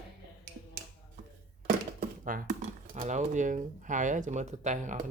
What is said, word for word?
và lâu dương hai á chỉ mới từ tay